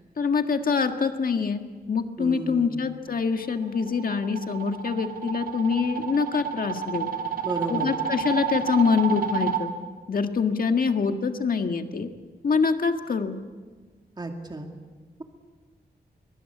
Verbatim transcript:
तर मग त्याचा अर्थच नाहीये. मग तुम्ही हं. तुमच्याच आयुष्यात बिझी राहा आणि समोरच्या व्यक्तीला तुम्ही नका त्रास देऊ. बरोबर. उगाच कशाला त्याचं मन दुखवायचं. जर तुमच्याने होतच नाहीये ते, मग नकाच करू. अच्छा.